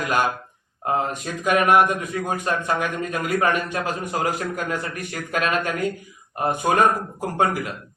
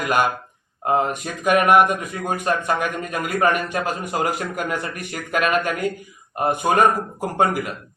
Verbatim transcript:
शेतकऱ्यांना आता दुसरी गोष्ट सांगायचं म्हणजे जंगली प्राण्यांच्या पासून संरक्षण करण्यासाठी शेतकऱ्यांना त्यांनी सोलर कुंपण दिलं.